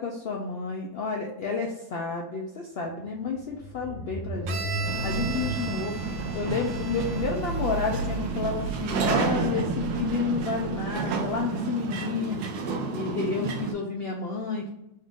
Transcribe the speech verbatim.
com a sua mãe. Olha, ela é sábia, você sabe, né? Mãe sempre fala bem pra gente. A gente de novo. Eu lembro do meu primeiro namorado que me falava assim, olha, esse menino não vale nada, larga esse menino. E eu quis ouvir minha mãe.